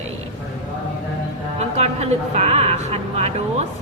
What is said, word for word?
มังกรผลึกฟ้าคันวาโดส